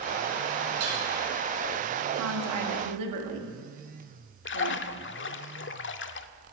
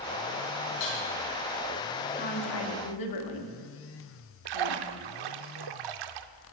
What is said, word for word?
Um, tried it deliberately. Thanks.